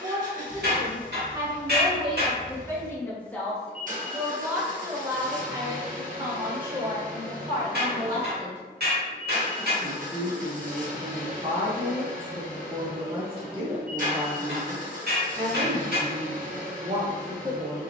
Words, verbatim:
For physicians, having more ways of defending themselves were thought to allow the pirate to come on shore and depart unmolested. Let's see, we have maybe five minutes before the let's begin it will uh, commence. And maybe we can use water to cook oil